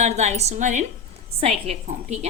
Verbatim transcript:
Are the isomer in cyclic form. ठीक है,